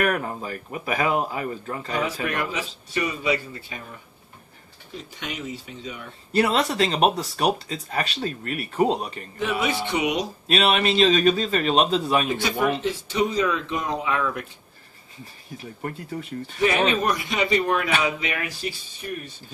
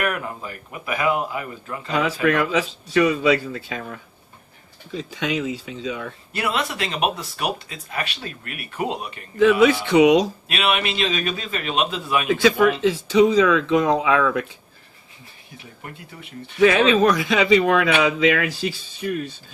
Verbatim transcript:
and I'm like, what the hell? I was drunk. Oh, let's bring up. Let's show the legs in the camera. Look how tiny these things are. You know, that's the thing about the sculpt. It's actually really cool looking. It uh, looks cool. You know, I mean, you you leave there, you love the design. You Except for his toes are going all Arabic. He's like pointy toe shoes. Yeah, I've been wearing, I've been wearing uh, the Iron Sheik's shoes.